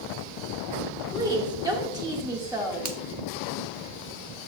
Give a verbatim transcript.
Please, don't tease me so.